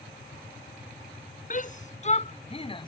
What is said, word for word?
Bist du Hina?